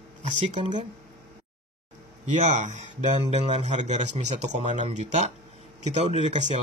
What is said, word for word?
Asik kan kan? Ya, dan dengan harga resmi satu koma enam juta, kita udah dikasih